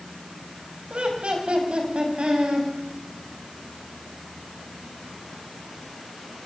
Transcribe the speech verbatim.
(no speech)